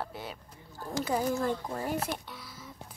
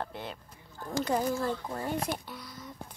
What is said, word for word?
Guys, like, where is it at?